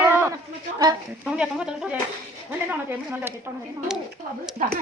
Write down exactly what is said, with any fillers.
không đẹp không có tôi tốt đẹp. Nên nó mà tiền nó là tiền con này nó.